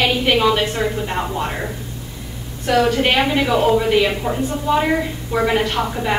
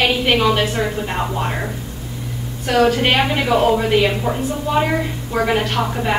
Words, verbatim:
anything on this earth without water. So today I'm going to go over the importance of water. We're going to talk about